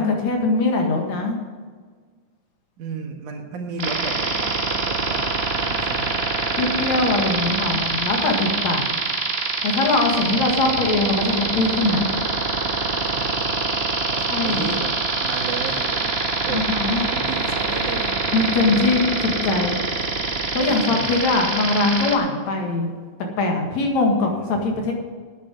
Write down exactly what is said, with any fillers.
แต่เทพมันไม่หลายรสนะอืมมันมันมีรสแบบเปรี้ยวๆอะไรอย่างเงี้ยค่ะแล้วแต่ถูกปากแต่ถ้าเราเอาสิ่งที่เราชอบไปเองเราก็จะแฮปปี้ขึ้นนะใช่มาเลยเปิดมาใส่ได้เลยมีเต็มที่จิตใจเพราะอย่างซอสพริกอะบางร้านก็หวานไปแปลกๆพี่งงกับซอสพริกประเทศ